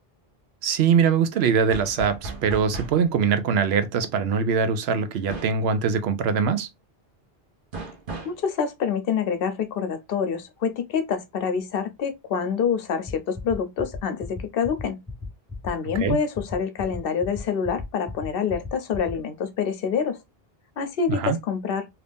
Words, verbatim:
Sí, mira, me gusta la idea de las apps, pero ¿se pueden combinar con alertas para no olvidar usar lo que ya tengo antes de comprar de más? Muchas apps permiten agregar recordatorios o etiquetas para avisarte cuándo usar ciertos productos antes de que caduquen. Ok. También puedes usar el calendario del celular para poner alertas sobre alimentos perecederos. Así evitas Ajá. comprar